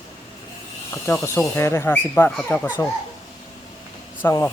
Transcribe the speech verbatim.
เขาเจ้ากระส่งแท้ได้ห้าสิบบาทเขาเจ้ากระส่งสั่งมา